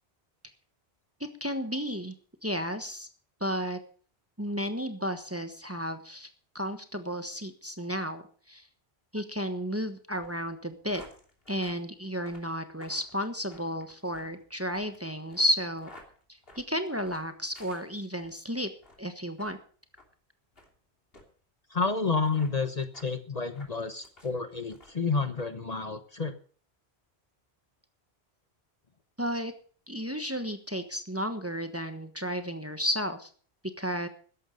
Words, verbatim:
It can be, yes, but many buses have comfortable seats now. You can move around a bit and you're not responsible for driving, so you can relax or even sleep if you want. How long does it take by bus for a three hundred mile trip? But it usually takes longer than driving yourself because